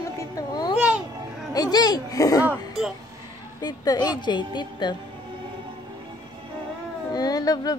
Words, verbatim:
Tito. A J. Oh. Tito, A J, Tito. Uh, love, love.